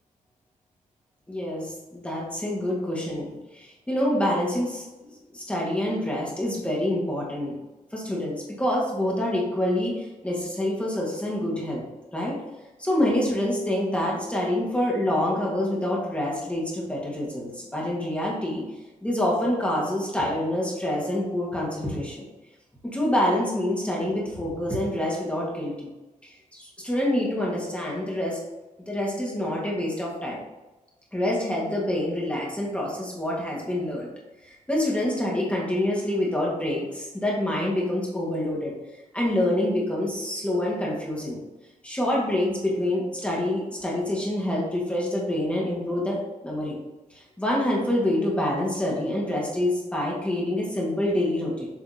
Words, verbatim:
Yes, that's a good question. You know, balancing s- study and rest is very important for students because both are equally necessary for success and good health, right? So many students think that studying for long hours without rest leads to better results, but in reality, this often causes tiredness, stress, and poor concentration. True balance means studying with focus and rest without guilt. Students need to understand the rest. The rest is not a waste of time. Rest helps the brain relax and process what has been learned. When students study continuously without breaks, that mind becomes overloaded and learning becomes slow and confusing. Short breaks between study study session help refresh the brain and improve the memory. One helpful way to balance study and rest is by creating a simple daily routine.